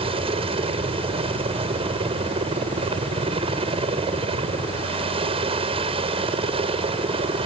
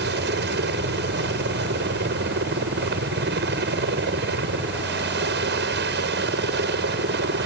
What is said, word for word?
(no speech)